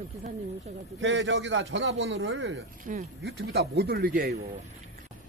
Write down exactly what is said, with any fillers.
기사님 오셔가지고. 그 저기다 전화번호를 응. 유튜브다 못 올리게 해요.